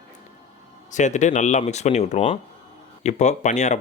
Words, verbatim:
சேர்த்துட்டு நல்லா மிக்ஸ் பண்ணி விட்ருவோம். இப்போ பணியார